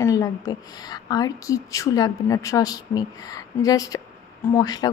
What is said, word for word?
লাগবে আর কিচ্ছু লাগবে না, ট্রাস্ট মি। জাস্ট মশলা